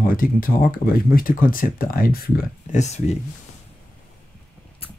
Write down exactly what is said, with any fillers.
heutigen Talk, aber ich möchte Konzepte einführen. Deswegen.